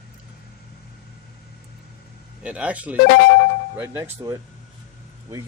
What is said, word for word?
And actually, right next to it, we